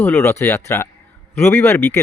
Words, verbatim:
হলো রথযাত্রা। রবিবার বিকেল